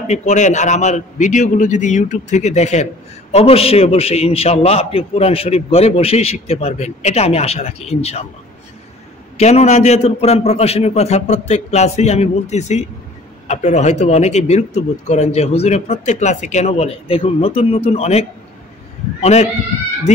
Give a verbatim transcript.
আপনি করেন আর আমার ভিডিওগুলো যদি ইউটিউব থেকে দেখেন, অবশ্যই অবশ্যই ইনশাআল্লাহ আপনি কোরআন শরীফ ঘরে বসেই শিখতে পারবেন, এটা আমি আশা রাখি ইনশাআল্লাহ। কেন নাজিয়াতুল কোরআন প্রকাশনের কথা প্রত্যেক ক্লাসেই আমি বলতেছি, আপনারা হয়তো অনেকেই বিরক্ত বোধ করেন যে হুজুরে প্রত্যেক ক্লাসে কেন বলে। দেখুন, নতুন নতুন অনেক অনেক